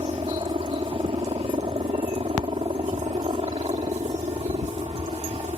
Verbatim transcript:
(no speech)